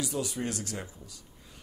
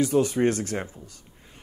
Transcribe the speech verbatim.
Use those three as examples.